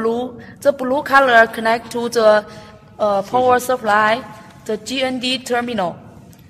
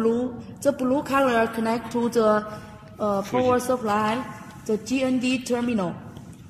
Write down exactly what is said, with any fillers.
blue. The blue color connect to the uh, power supply, the G N D terminal.